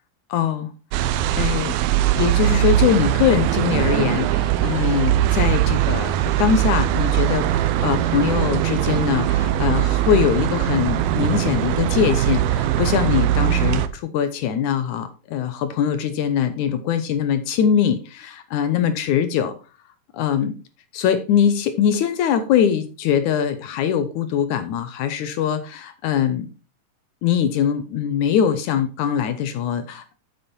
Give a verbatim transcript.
哦，呃，也就是说就你个人经历而言，嗯，在这个当下，你觉得呃朋友之间呢，呃会有一个很明显的一个界限，不像你当时出国前呢，哈，呃和朋友之间的那种关系那么亲密，呃那么持久，嗯、所以你现你现在会觉得还有孤独感吗？还是说，嗯、你已经嗯没有像刚来的时候